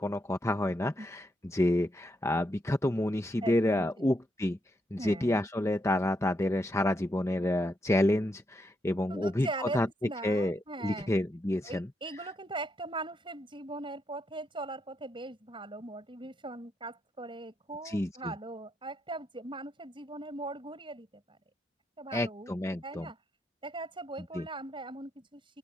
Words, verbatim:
কোনো কথা হয় না যে আ বিখ্যাত মনীষীদের আ একদমই তাই। উক্তি যেটি হুম। আসলে তারা তাদের সারা জীবনের আ চ্যালেঞ্জ এবং শুধু অভিজ্ঞতা চ্যালেঞ্জ না, থেকে হ্যাঁ। লিখে এই দিয়েছেন। এগুলো কিন্তু একটা মানুষের জীবনের পথে চলার পথে বেশ ভালো মোটিভেশন কাজ করে। খুব জি, জি। ভালো। আরেকটা যে মানুষের জীবনের মোড় ঘুরিয়ে দিতে পারে। একটা ভালো একদম, উক্তি, তাই একদম। না? দেখা যাচ্ছে বই জি। পড়লে আমরা এমন কিছু শি